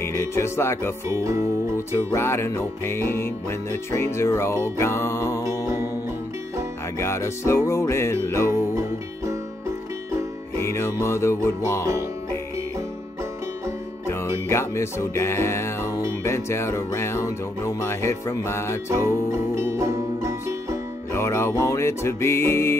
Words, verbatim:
Ain't it just like a fool to ride in no pain when the trains are all gone? I got a slow rolling low, ain't a mother would want me. Done got me so down, bent out around, don't know my head from my toes. Lord, I want it to be